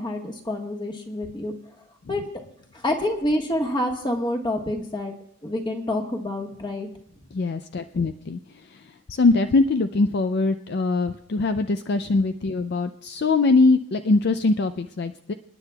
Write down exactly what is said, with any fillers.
had this conversation with you. But I think we should have some more topics that we can talk about, right? Yes, definitely. So I'm definitely looking forward uh, to have a discussion with you about so many like interesting topics like this.